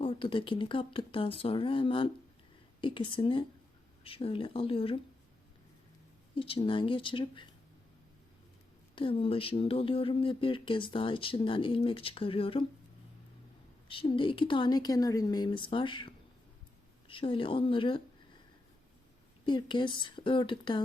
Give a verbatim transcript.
Ortadakini kaptıktan sonra hemen ikisini şöyle alıyorum. İçinden geçirip tığımın başını doluyorum ve bir kez daha içinden ilmek çıkarıyorum. Şimdi iki tane kenar ilmeğimiz var. Şöyle onları bir kez ördükten